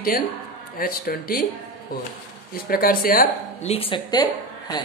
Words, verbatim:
Ten H twenty four. इस प्रकार से आप लिख सकते हैं।